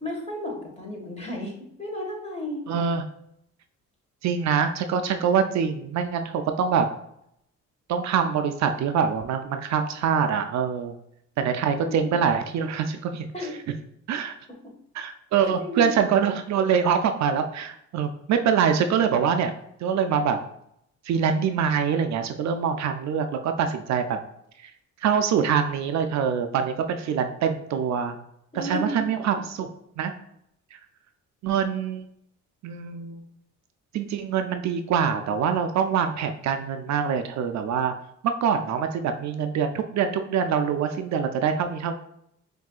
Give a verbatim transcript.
ไม่ค่อยเหมาะกับการอยู่เมืองไทยไม่รู้ทำไมเออจริงนะฉันก็ฉันก็ว่าจริงไม่งั้นเธอก็ต้องแบบต้องทำบริษัทที่แบบว่ามันมันข้ามชาติอ่ะเออแต่ในไทยก็เจ๊งไปหลายที่แล้วนะฉันก็เห็นเออเพื่อนฉันก็โดนโดนเล y o ออฟออกมาแล้วเออไม่เป็นไรฉันก็เลยแบบว่าเนี่ยก็เลยมาแบบฟรีแลนซ์ดีไหมอะไรเงี้ยฉันก็เริ่มมองทางเลือกแล้วก็ตัดสินใจแบบเข้าสู่ทางนี้เลยเธอตอนนี้ก็เป็นฟรีแลนซ์เต็มตัวแต่ฉันว่าฉันมีความสุขนะ เงินอืมจริงๆเงินมันดีกว่าแต่ว่าเราต้องวางแผนการเงินมากเลยเธอแบบว่าเมื่อก่อนเนาะมันจะแบบมีเงินเดือนทุกเดือนทุกเดือนเรารู้ว่าสิ้นเดือนเราจะได้เท่านี้เท่า